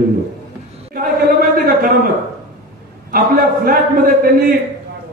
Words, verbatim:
काय केलं माहितीये का करामत, आपल्या फ्लॅट मध्ये त्यांनी